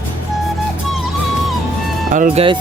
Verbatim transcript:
আর guys